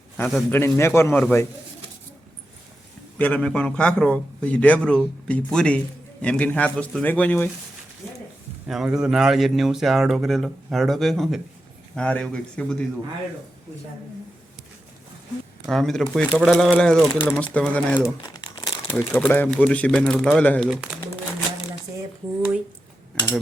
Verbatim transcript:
હાથ ગણીને મેકવાનું મારો ભાઈ. પહેલાં મેકવાનો ખાખરો, પછી ડેબરું, પછી પૂરી, એમ કહીને સાત વસ્તુ મેકવાની હોય. આમાં કીધું નાળિયેર ને એવું છે, હારડો કરેલો. હારડો કયો શું છે? હાર એવું કંઈક છે બધું જુઓ. હા મિત્રો, કોઈ કપડાં લાવેલા હે તો પેલા મસ્ત મજાના હે તો કપડાં એમ પુરુષી બેનર લાવેલા હે તો